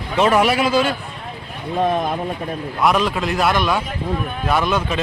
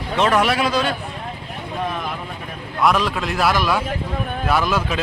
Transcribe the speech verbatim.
ಗೌಡ ಅಲ್ಲಾಗನದವ್ರಿ ಆರಲ್ಲ ಕಡೆ ಆರಲ್ಲ ಕಡೆ ಇದು ಆರಲ್ಲ ಇದು ಆರಲ್ಲ ಅದು ಕಡೆ